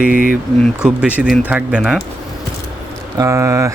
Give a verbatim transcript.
খুব বেশি দিন থাকবে না।